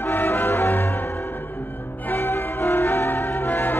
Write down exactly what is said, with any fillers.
(no speech)